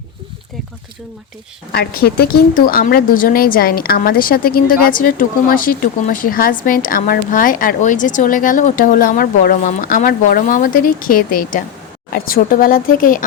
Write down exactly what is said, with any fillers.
আর খেতে কিন্তু আমরা দুজনেই যাইনি, আমাদের সাথে কিন্তু গেছিল টুকুমাসি, টুকুমাসির হাজব্যান্ড, আমার ভাই, আর ওই যে চলে গেল ওটা হলো আমার বড় মামা। আমার বড় মামাদেরই ক্ষেত এইটা। আর ছোটবেলা থেকেই